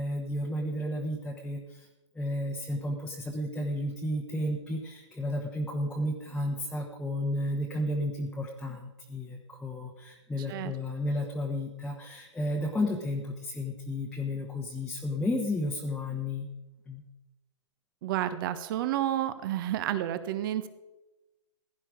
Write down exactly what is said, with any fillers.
di ormai vivere la vita che, ehm, si è un po' impossessato di te negli ultimi tempi, che vada proprio in concomitanza con dei cambiamenti importanti, ecco, nella tua Certo. nella tua vita. Ehm, da quanto tempo ti senti più o meno così? Sono mesi o sono anni? Mh. Guarda, sono allora tendenz